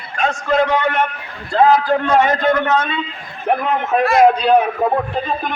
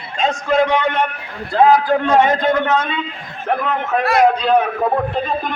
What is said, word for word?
কাজ করে মাওলা যার জন্য আয়োজন মালিক বেগম খালেদা জিয়ার কবর থেকে